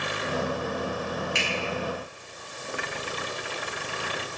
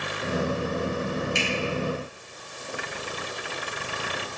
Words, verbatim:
(no speech)